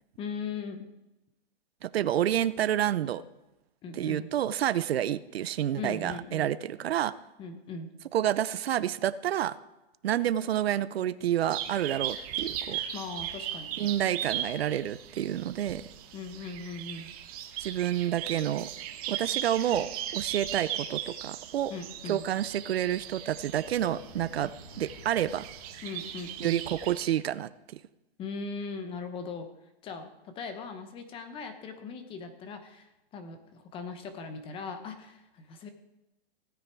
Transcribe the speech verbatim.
うーん。例えばオリエンタルランドっていうとサービスがいいっていう信頼が得られてるから、うんうん、そこが出すサービスだったら何でもそのぐらいのクオリティはあるだろうっていうこう、まあ、確かに信頼感が得られるっていうので、うんうんうんうん、自分だけの私が思う教えたいこととかを共感してくれる人たちだけの中であれば、うんうん、より心地いいかなっていう。うーん、なるほど。じゃあ例えばますみちゃんがやってるコミュニティだったら多分他の人から見たらあますみ